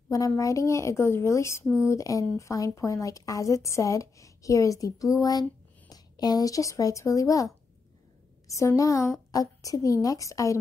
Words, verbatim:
When I'm writing it, it goes really smooth and fine point like as it said. Here is the blue one, and it just writes really well. So now, up to the next item.